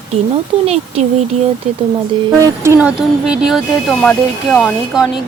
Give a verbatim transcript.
একটি নতুন একটি ভিডিওতে তোমাদের একটি নতুন ভিডিওতে তোমাদেরকে অনেক অনেক